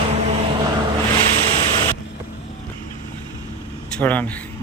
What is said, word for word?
చూడండి